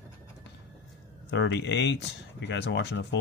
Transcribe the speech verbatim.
thirty-eight. If you guys are watching the full